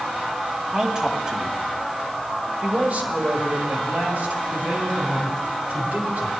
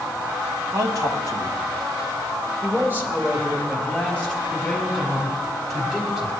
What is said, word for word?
I'll talk to you." He was, however, at last prevailed on to dictate.